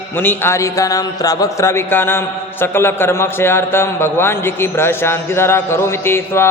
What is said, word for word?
मुनि आरिकानां त्रावक त्राविकानां सकल कर्मक्षयार्थं भगवान जी की बृहत शांति धारा करोमिति स्वा।